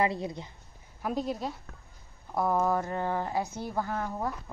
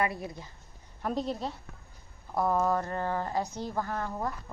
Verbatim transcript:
गाड़ी गिर गया, हम भी गिर गए और ऐसे ही वहाँ हुआ।